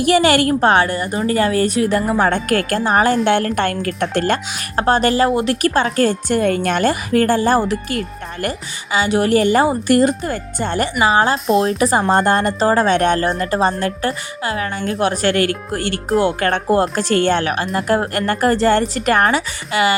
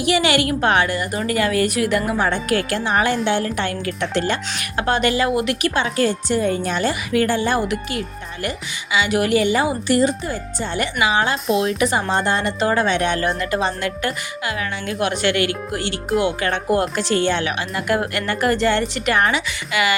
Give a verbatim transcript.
ഈ തന്നെയായിരിക്കും പാട്. അതുകൊണ്ട് ഞാൻ വിചാരിച്ചു ഇതങ്ങ് മടക്കി വയ്ക്കാം, നാളെ എന്തായാലും ടൈം കിട്ടത്തില്ല. അപ്പോൾ അതെല്ലാം ഒതുക്കി പറക്കി വെച്ച് കഴിഞ്ഞാൽ, വീടെല്ലാം ഒതുക്കി ഇട്ടാൽ, ജോലിയെല്ലാം തീർത്ത് വെച്ചാൽ നാളെ പോയിട്ട് സമാധാനത്തോടെ വരാമല്ലോ. എന്നിട്ട് വന്നിട്ട് വേണമെങ്കിൽ കുറച്ച് നേരം ഇരിക്കു ഇരിക്കുകയോ കിടക്കുകയോ ഒക്കെ ചെയ്യാമല്ലോ എന്നൊക്കെ എന്നൊക്കെ വിചാരിച്ചിട്ടാണ്